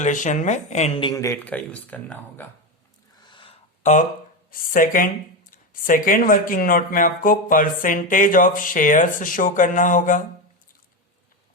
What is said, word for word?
Calculation में ending date का use करना होगा। अब सेकेंड सेकेंड वर्किंग नोट में आपको परसेंटेज ऑफ शेयर्स शो करना होगा।